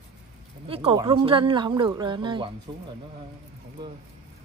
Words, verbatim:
Cái cột rung rinh là không được rồi anh ơi. Quằn xuống là nó không có